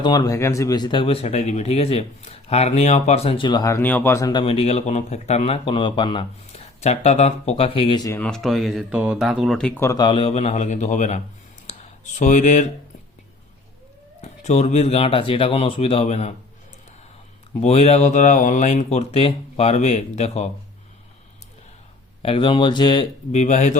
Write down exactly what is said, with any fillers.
তোমার ভ্যাকেন্সি বেশি থাকবে সেটাই দিবে, ঠিক আছে। হার্নিয়া অপারেশন ছিল, হার্নিয়া অপারেশনটা মেডিকেলে কোনো ফ্যাক্টর না, কোনো ব্যাপার না। চারটা দাঁত পোকা খেয়ে গেছে, নষ্ট হয়ে গেছে, তো দাঁতগুলো ঠিক করো তাহলে হবে, না হলে কিন্তু হবে না। শরীরের চর্বির গাঁট আছে, এটা কোনো অসুবিধা হবে না। বহিরাগতরা অনলাইন করতে পারবে। দেখো একজন বলছে বিবাহিত